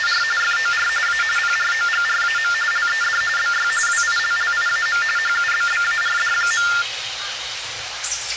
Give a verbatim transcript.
(no speech)